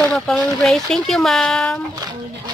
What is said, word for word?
Ma'am Grace. Thank you, ma'am.